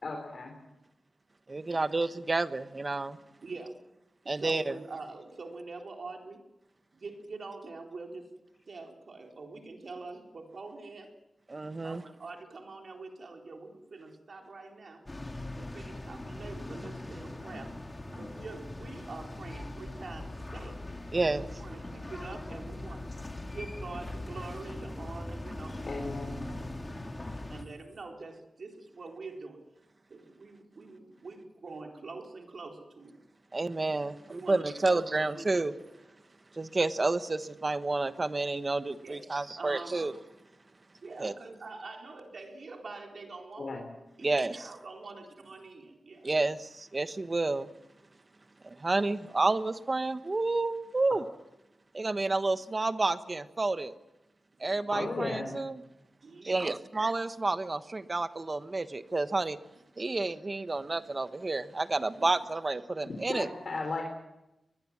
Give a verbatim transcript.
Okay. And we can all do it together, you know. Yeah. And so, then. Uh, so whenever Audrey get get on there, we'll just tell her, or we can tell her beforehand. Mm-hmm. Uh, when Audrey come on there, we'll tell her, yeah, we're finna stop right now. We're finna come and labor with this little crap. We are praying three times a day. Yes. We want to keep it up and we want to give God the glory and the honor, you know, and let him know that this is what we're doing. We we we growing closer and closer to him. Amen. I'm putting a telegram too, just in case other sisters might want to come in and, you know, do three times of prayer um, too. Yeah, because I, I know if they hear about it, they're going to want to. Yes. They're going to want to join in. Yeah. Yes. Yes, she will. And honey, all of us praying, woo, woo. They're going to be in that little small box getting folded. Everybody oh, praying yeah. too. They're going to get smaller and smaller. They're going to shrink down like a little midget. Because, honey, he ain't, he ain't doing nothing over here. I got a box and I'm ready to put him in it. I like